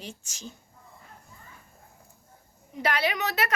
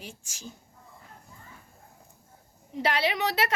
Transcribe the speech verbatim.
দিচ্ছি ডালের মধ্যে